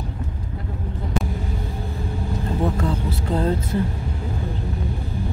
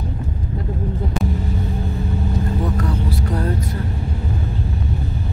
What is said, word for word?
Облака опускаются.